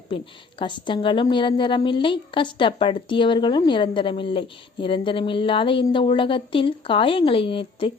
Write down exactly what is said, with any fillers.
இருப்பின். கஷ்டங்களும் நிரந்தரமில்லை, கஷ்டப்படுத்தியவர்களும் நிரந்தரமில்லை. நிரந்தரமில்லாத இந்த உலகத்தில் காயங்களை நினைத்து